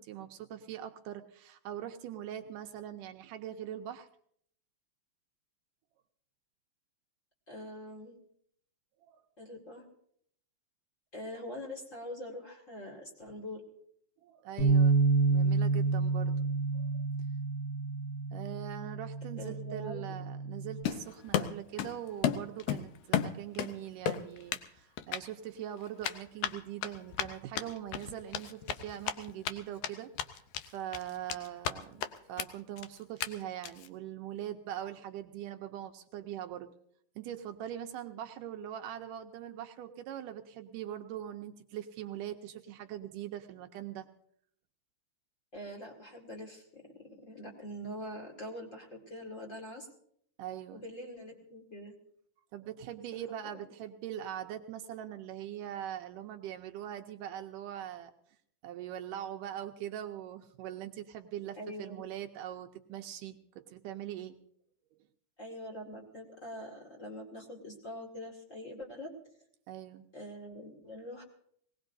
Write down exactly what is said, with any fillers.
أنتِ مبسوطة فيه أكتر، أو رُحتِ مولات مثلًا يعني حاجة غير البحر؟ آمم البحر آآ هو أنا لسه عاوزة أروح إسطنبول. أيوه، جميلة جدًا برضه. آآ أنا رُحت نزلت ال نزلت السخنة قبل كده، وبرضه كانت مكان جميل يعني آآ شُفت فيها برضه أماكن جديدة، يعني كانت حاجة مميزة لإني شُفت فيها أماكن جديدة وكده، ف فكنت مبسوطة فيها يعني، والمولات بقى والحاجات دي أنا بابقى مبسوطة بيها برضه. أنتِ بتفضّلي مثلًا البحر واللي هو قاعدة بقى قدّام البحر وكده، والّا بتحبي برضه إن أنتِ تلفّي مولات تشوفي حاجة جديدة في المكان ده؟ آآ لأ باحب ألِف يعني لأ، إن هو جو البحر وكده اللي هو ده العصر، أيوه. وبالليل نلِف وكده. طَب بتحبي إيه بصراحة بقى، بتحبي القعدات مثلًا اللي هي اللي هُم بيعملوها دي بقى اللي هو آآ بيولّعوا بقى وكده و والّا أنتِ تحبي اللَف في أيوه. المولات أو تتمشّي، كنتِ بتعملي إيه؟ أيوه لمّا بنبقى لمّا بناخد أسبوع وكده في أي بلد أيوه. آآ بنروح